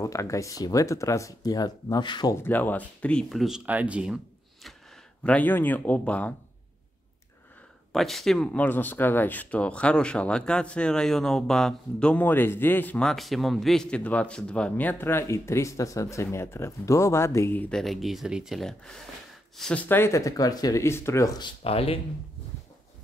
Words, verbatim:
Вот Агаси. В этот раз я нашел для вас три плюс один в районе Оба. Почти можно сказать, что хорошая локация района Оба. До моря здесь максимум двести двадцать два метра и триста сантиметров. До воды, дорогие зрители. Состоит эта квартира из трех спален.